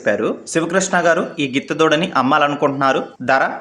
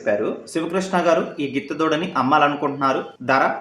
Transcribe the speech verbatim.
చెప్పారు. శివకృష్ణ గారు ఈ గిత్తదూడని అమ్మాలనుకుంటున్నారు. ధర